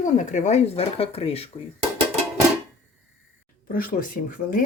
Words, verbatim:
Накриваю зверху кришкою. Пройшло сім хвилин.